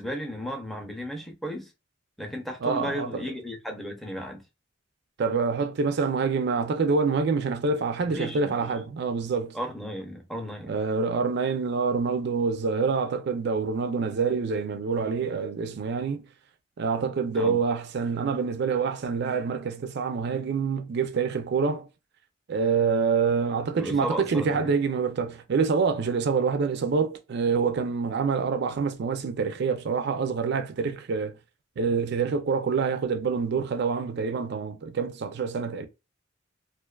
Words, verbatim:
بالنسبة لي نيمار مع بيليه ماشي كويس، لكن تحتهم بقى اه يفضل اعتقد. يجي اي حد بقى تاني بقى عادي. طب حط مثلا مهاجم، اعتقد هو المهاجم مش هنختلف على حد، مش مفيش هيختلف على مفيش حد، اه بالظبط. ار تسعة ار تسعة. ار تسعة اللي هو رونالدو الظاهرة اعتقد، او رونالدو نازاريو زي ما بيقولوا عليه آه، اسمه يعني. اعتقد اه هو احسن، انا بالنسبة لي هو احسن لاعب مركز تسعة مهاجم جه في تاريخ الكورة. آه، اعتقدش ما والاصابه اعتقدش ان في اثرت حد عليه. هيجي من الموهبه بتاعته. الاصابات، مش الاصابه الواحده، الاصابات. آه، هو كان عمل اربع خمس مواسم تاريخيه بصراحه، اصغر لاعب في تاريخ آه، في تاريخ الكوره كلها ياخد البالون دور، خدها وعنده تقريبا تمنتاشر كام تسعتاشر سنه تقريبا.